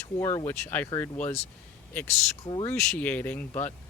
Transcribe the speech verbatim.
tour, which I heard was excruciating, but